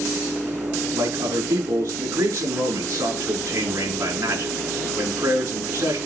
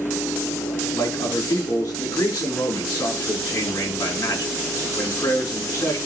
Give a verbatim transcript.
Like other peoples, the Greeks and Romans sought to obtain rain by magic, when prayers and processions